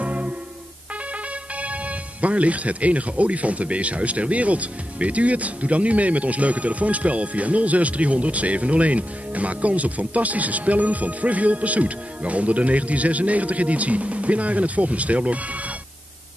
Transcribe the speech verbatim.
Waar ligt het enige olifantenweeshuis ter wereld? Weet u het? Doe dan nu mee met ons leuke telefoonspel via nul zes driehonderd zevenhonderdéén. En maak kans op fantastische spellen van Trivial Pursuit, waaronder de negentien zesennegentig editie. Winnaar in het volgende sterblok.